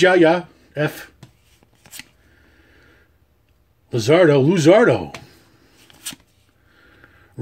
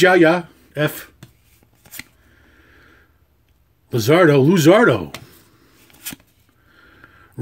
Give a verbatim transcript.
Jaya, F. Luzardo, Luzardo.